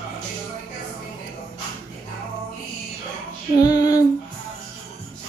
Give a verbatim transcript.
Mm.